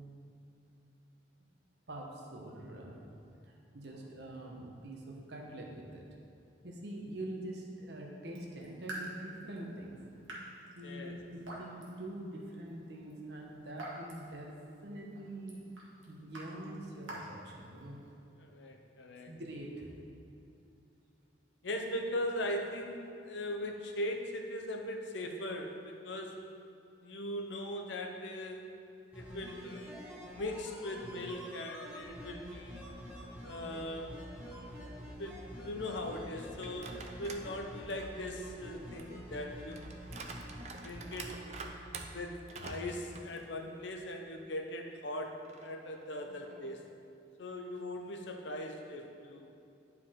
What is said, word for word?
puffs or uh, just a piece of cutlet with it. You see, you'll just uh, taste entirely different things. Yes. You'll eat two different things, and that will definitely enhance your culture. Mm. Correct, It's correct. great. Yes, because I think uh, with shades it is a bit safer because you know that uh, it will be mixed with milk and it will be, uh, it will, you know how it is. So it will not be like this uh, thing that you drink it with ice at one place and you get it hot at the other place. So you won't be surprised if you